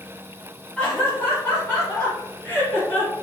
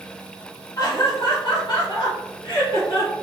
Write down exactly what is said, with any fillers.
(no speech)